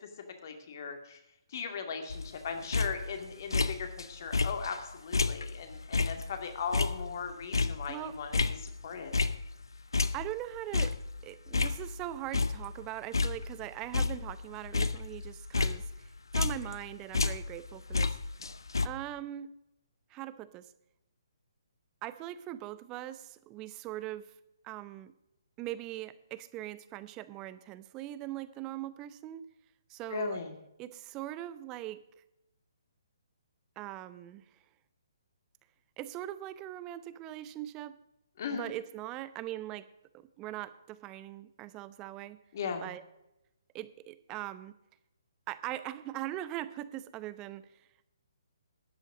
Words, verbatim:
specifically to your to your relationship. I'm sure in in the bigger picture, oh, absolutely, and and that's probably all more reason why well, you wanted to support it. I don't know how to. It, this is so hard to talk about. I feel like because I, I have been talking about it recently, just because it's on my mind, and I'm very grateful for this. Um, how to put this? I feel like for both of us, we sort of um maybe experience friendship more intensely than like the normal person. So really? It's sort of like um it's sort of like a romantic relationship, mm-hmm. but it's not. I mean, like, we're not defining ourselves that way. Yeah. But it, it um I, I I don't know how to put this other than